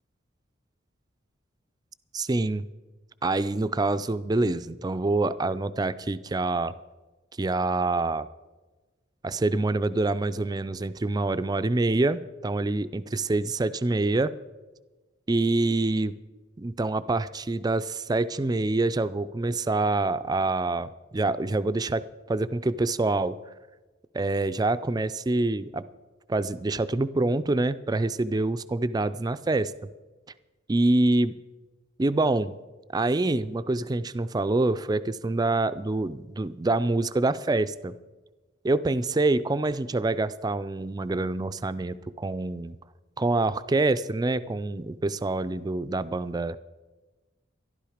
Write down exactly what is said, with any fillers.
Sim. Aí, no caso, beleza. Então, eu vou anotar aqui que a, que a, a cerimônia vai durar mais ou menos entre uma hora e uma hora e meia. Então, ali entre seis e sete e meia. E então, a partir das sete e meia, já vou começar a. Já, já vou deixar fazer com que o pessoal eh, já comece a fazer, deixar tudo pronto, né, para receber os convidados na festa. E, e bom, aí uma coisa que a gente não falou foi a questão da, do, do- da música da festa. Eu pensei, como a gente já vai gastar um- uma grana no orçamento com, com a orquestra, né, com o pessoal ali do, da banda